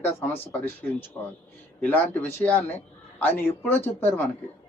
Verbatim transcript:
సమస్య పరిష్కరించుకోవాలి. ఇలాంటి విషయాన్ని ఆయన ఎప్పుడో చెప్పారు మనకి.